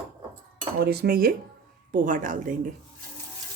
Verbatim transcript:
और इसमें ये पोहा डाल देंगे।